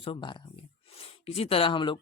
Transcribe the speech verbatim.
सौ बारह हो गया। इसी तरह हम लोग